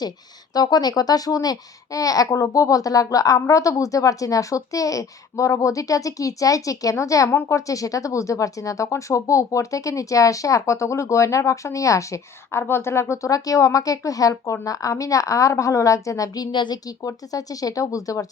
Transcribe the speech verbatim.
আসছে। তখন একথা শুনে একলব্য বলতে লাগলো, আমরাও তো বুঝতে পারছি না সত্যি বড় বৌদিটা যে কি চাইছে, কেন যে এমন করছে সেটা তো বুঝতে পারছি না। তখন সভ্য উপর থেকে নিচে আসে আর কতগুলো গয়নার বাক্স নিয়ে আসে আর বলতে লাগলো, তোরা কেউ আমাকে একটু হেল্প কর না, আমি না আর ভালো লাগছে না, বৃন্দা যে কি করতে চাইছে সেটাও বুঝতে পারছি